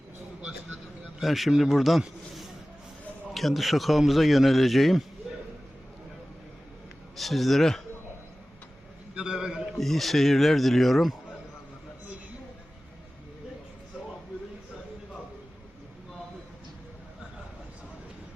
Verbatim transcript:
Ben şimdi buradan kendi sokağımıza yöneleceğim. Sizlere iyi seyirler diliyorum.